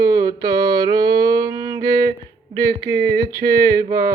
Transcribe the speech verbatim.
তরঙ্গে ডেকেছে বা